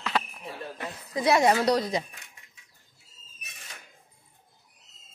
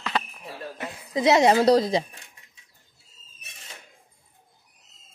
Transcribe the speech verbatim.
तो जा जा मैं दो जा